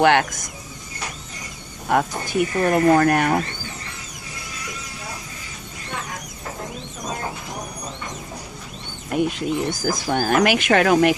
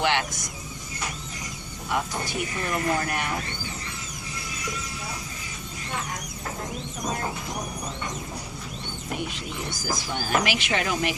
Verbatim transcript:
wax off the teeth a little more now. I usually use this one. I make sure I don't make